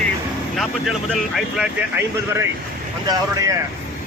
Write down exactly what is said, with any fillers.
நாற்பத்தி ஏழு முதல் ஆயிரத்தி தொள்ளாயிரத்தி ஐம்பது வரை அந்த அவருடைய